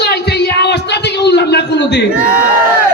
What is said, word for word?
এই আওয়াজটা থেকে উঠলাম না কোনোদিন।